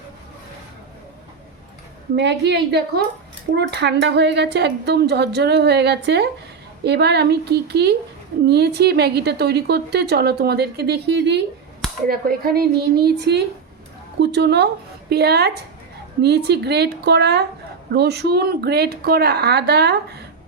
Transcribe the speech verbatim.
Maggi এই দেখো পুরো ঠান্ডা হয়ে গেছে, একদম ঝরঝরে হয়ে গেছে। এবার আমি কি কি নিয়েছি ম্যাগিটা তৈরি করতে চলো তোমাদেরকে দেখিয়ে দিই। এ দেখো এখানে নিয়ে নিয়েছি কুচনো পেঁয়াজ, নিয়েছি গ্রেট করা রসুন, গ্রেট করা আদা,